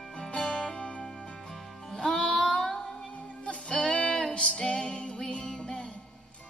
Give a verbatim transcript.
On the first day we met,